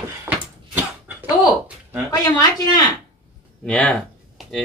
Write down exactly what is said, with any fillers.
Tu, kau yang macam mana? Ni.